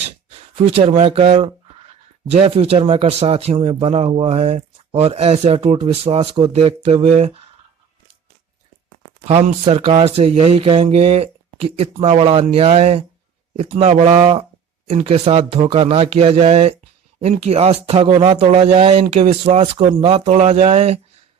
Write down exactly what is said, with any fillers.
Future maker जय future maker साथियों में बना हुआ है और ऐसे अटूट विश्वास को देखते हुए हम सरकार से यही कहेंगे कि इतना बड़ा अन्याय, इतना बड़ा इनके साथ धोखा ना किया जाए, इनकी आस्था को ना तोड़ा जाए, इनके विश्वास को ना तोड़ा जाए।